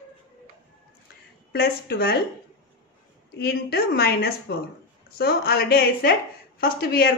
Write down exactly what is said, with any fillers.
plus twelve into minus four. So already I said first we are